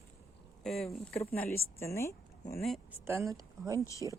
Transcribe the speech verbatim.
крупнолістяні, вони стануть ганчіркою.